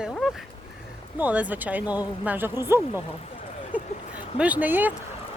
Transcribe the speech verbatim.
Ух. Ну, але, звичайно, в межах розумного. Ми ж не є